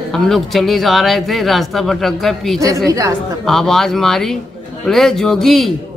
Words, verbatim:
हम लोग चले जा रहे थे, रास्ता भटक गए, पीछे से आवाज मारी, बोले जोगी